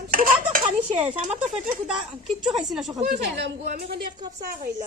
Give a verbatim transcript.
তোমার তো পানি শেষ, আমার তো পেটে ক্ষুধা কিচ্ছু খাইছি না সকাল থেকে। খাইলাম গো আমি খালি এক কাপ চা খাইলাম।